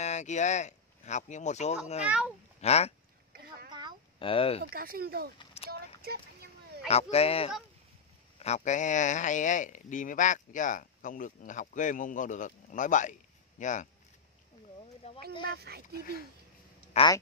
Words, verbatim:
kia ấy, học những một số hả? Ừ. Học cái học cái hay ấy, đi với bác chứ không được học game, không còn được nói bậy nha. Anh ba phải tivi. Ai?